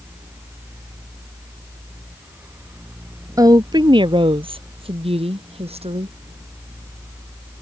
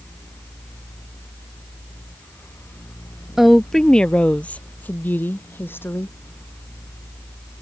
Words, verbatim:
"Oh, bring me a rose," said Beauty, hastily.